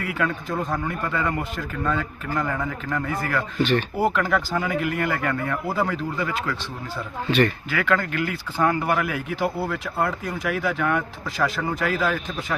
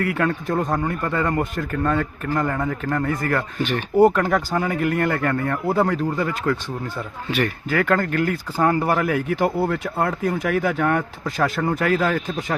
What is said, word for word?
की कणक चलो सानू नहीं पता ਇਹਦਾ ਮੋਇਸਚਰ ਕਿੰਨਾ ਜਾਂ ਕਿੰਨਾ ਲੈਣਾ ਜਾਂ ਕਿੰਨਾ ਨਹੀਂ ਸੀਗਾ ਉਹ ਕਣਕਾਂ ਕਿਸਾਨਾਂ ਨੇ ਗਿੱਲੀਆਂ ਲੈ ਕੇ ਆਂਦੀਆਂ ਉਹਦਾ ਮਜ਼ਦੂਰ ਦਾ ਵਿੱਚ ਕੋਈ ਕਸੂਰ ਨਹੀਂ ਸਰ ਜੀ ਜੇ ਕਣਕ ਗਿੱਲੀ ਕਿਸਾਨ ਦੁਆਰਾ ਲਿਆਈ ਗਈ ਤਾਂ ਉਹ ਵਿੱਚ ਆੜ੍ਹਤੀਆਂ ਨੂੰ ਚਾਹੀਦਾ ਜਾਂ ਪ੍ਰਸ਼ਾਸਨ ਨੂੰ ਚਾਹੀਦਾ ਇੱਥੇ